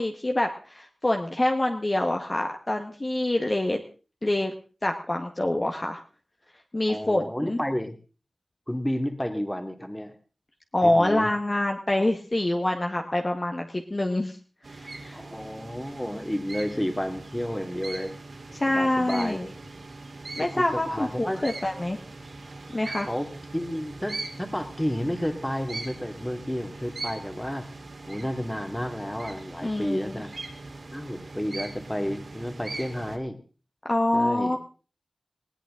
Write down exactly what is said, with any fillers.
ที่แบบฝนแค่วันเดียวอะค่ะ ตอนที่เลท เลจากกวางโจวอะค่ะ มีอ๋อ ฝน นี่ไป คุณบีมนี่ไปกี่วันนี่ครับเนี่ย? อ๋อ ลทริปนี้ างานไป สี่ วันน่ะค่ะ ไปประมาณอาทิตย์หนึ่ง โอ้โฮ อิ่มเลย สี่ วัน เที่ยวอย่างเดียวเลย ใช่ สบาย ๆ แลไ้ม่วคทุราบว่าคุณ Froust เคยไปไหม? ไหมคะ? อ๋อ จริง ๆ ถ้า ถ้าปักกิ่งยังไม่เคยไป ผมเคยไปเมืองจีน ผมเคยไป แต่ว่า โอ้โฮ น่าจะนานมากแล้วอะ หลาอืยปีแล้วนะ ม ห้าหก ปีแล้ว จะไป ตอนนั้นไปเซี่ยงไฮ้ อ๋อ ใช่